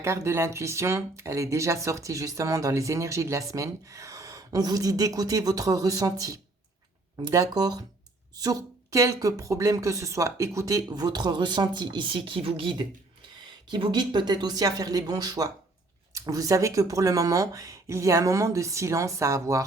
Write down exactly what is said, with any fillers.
La carte de l'intuition, elle est déjà sortie justement dans les énergies de la semaine. On vous dit d'écouter votre ressenti. D'accord? Sur quelques problèmes que ce soit, écoutez votre ressenti ici qui vous guide. Qui vous guide peut-être aussi à faire les bons choix. Vous savez que pour le moment, il y a un moment de silence à avoir.